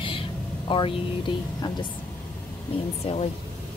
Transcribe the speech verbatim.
R U U D. I'm just being silly.